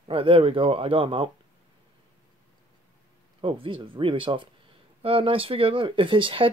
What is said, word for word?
Right, there we go. I got him out. Oh, these are really soft. Uh, nice figure. Look, if his head